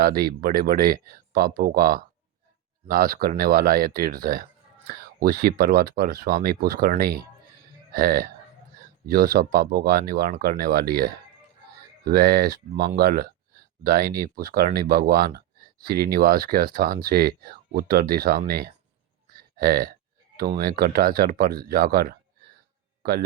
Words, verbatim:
आदि बड़े बड़े पापों का नाश करने वाला यह तीर्थ है। उसी पर्वत पर स्वामी पुष्करणी है जो सब पापों का निवारण करने वाली है। वह मंगल दायिनी पुष्करणी भगवान श्रीनिवास के स्थान से उत्तर दिशा में है। तुम वेंकटाचल पर जाकर कल